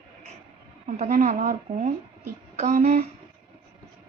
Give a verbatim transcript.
அப்போ தான் நல்லாயிருக்கும். திக்கான